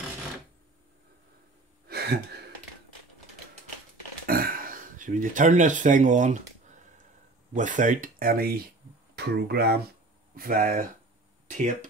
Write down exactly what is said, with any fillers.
So when you turn this thing on without any program via tape